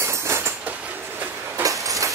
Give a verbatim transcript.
(no speech)